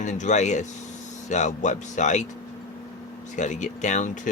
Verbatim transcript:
Andreas uh, website. Just got to get down to